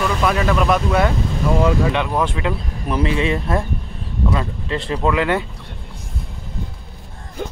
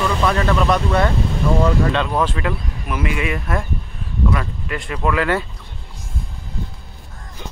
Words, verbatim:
Total पाँच घंटा बर्बाद हुआ है। और घर डार्को हॉस्पिटल मम्मी गई है अपना टेस्ट रिपोर्ट लेने।